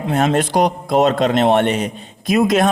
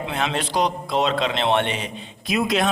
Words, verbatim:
में हम इसको कवर करने वाले हैं, क्योंकि हम